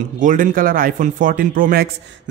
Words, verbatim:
golden color iPhone fourteen Pro Max